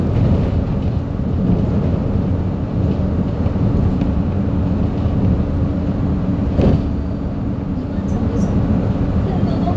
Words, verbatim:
(no speech)